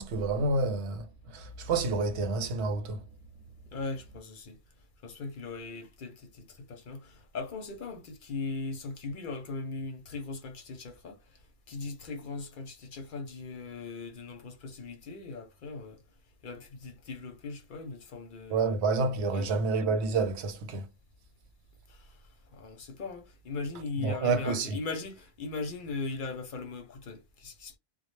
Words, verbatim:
Parce que vraiment, ouais, euh, je pense qu'il aurait été rincé Naruto. Ouais, je pense aussi. Je pense pas qu'il aurait peut-être été très pertinent. Après, on sait pas, hein, peut-être qu'il sans Kiwi, il aurait quand même eu une très grosse quantité de chakra. Qui dit très grosse quantité de chakra dit euh, de nombreuses possibilités. Et après, euh, il aurait pu peut-être développer, je sais pas, une autre forme de. Ouais, mais par exemple, il aurait jamais rivalisé avec Sasuke. Ah, on sait pas, hein. Imagine, il Non, arrive à- impossible. imagine, imagine euh, il arrive à faire le Mokuton. Qu'est-ce qui se